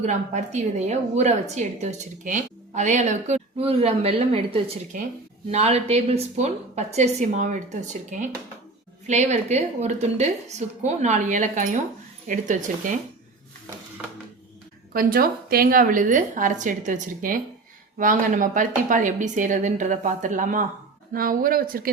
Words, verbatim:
Gram பருத்தி விதையை ஊற வச்சு எடுத்து வச்சுருக்கேன். அதே அளவுக்கு நூறு கிராம் வெல்லம் எடுத்து வச்சுருக்கேன். நாலு டேபிள் ஸ்பூன் பச்சரிசி மாவு எடுத்து வச்சுருக்கேன். ஃப்ளேவருக்கு ஒரு துண்டு சுக்கும் நாலு ஏலக்காயும் எடுத்து வச்சுருக்கேன். கொஞ்சம் தேங்காய் விழுது அரைச்சி எடுத்து வச்சுருக்கேன். வாங்க நம்ம பருத்தி பால் எப்படி செய்கிறதுன்றதை பார்த்துடலாமா. நான் ஊற வச்சுருக்கேன்